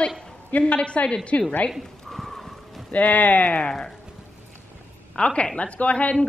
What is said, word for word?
You're not excited too, right? There. Okay, let's go ahead and